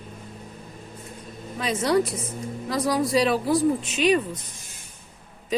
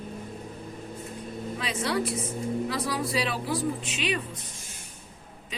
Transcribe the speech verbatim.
Mas antes, nós vamos ver alguns motivos